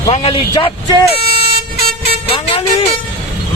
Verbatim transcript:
বাঙালি যাচ্ছে, বাঙালি